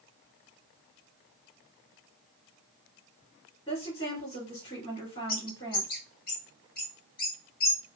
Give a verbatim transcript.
Best examples of this treatment are found in France.